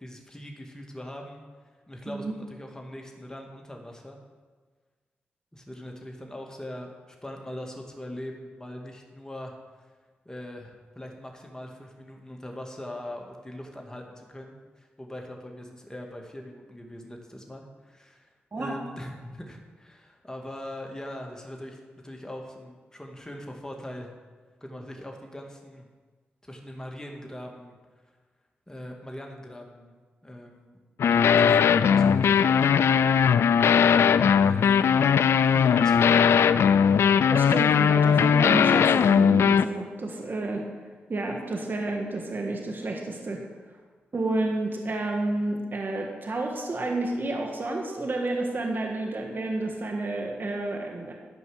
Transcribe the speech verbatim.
dieses Fliegegefühl zu haben. Und ich glaube, mhm. es kommt natürlich auch am nächsten ran unter Wasser. Das wird natürlich dann auch sehr spannend, mal das so zu erleben, mal nicht nur äh, vielleicht maximal fünf Minuten unter Wasser und die Luft anhalten zu können. Wobei ich glaube, bei mir sind es eher bei vier Minuten gewesen letztes Mal. Ja. Ähm, aber ja, das ist natürlich, natürlich auch schon schön von Vorteil. Könnte man sich auch die ganzen, zum Beispiel den Mariengraben, äh, Marianengraben, äh, Das, äh, ja, das wäre das wär nicht das Schlechteste. Und ähm, äh, tauchst du eigentlich eh auch sonst oder wäre das dann deine, wären das deine äh,